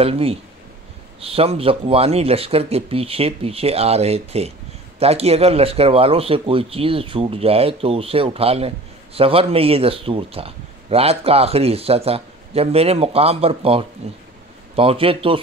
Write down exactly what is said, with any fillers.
अलवी समज़कवानी लश्कर के पीछे पीछे आ रहे थे ताकि अगर लश्कर वालों से कोई चीज़ छूट जाए तो उसे उठा लें। सफ़र में ये दस्तूर था। रात का आखिरी हिस्सा था। जब मेरे मुकाम पर पहुँच पहुँचे तो